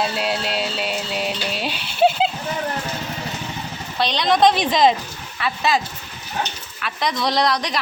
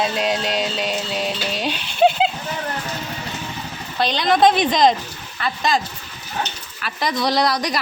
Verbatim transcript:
ले ले ले ले ले पहिला नव्हता भिजत, आत्ताच आत्ताच बोलत जाऊ दे.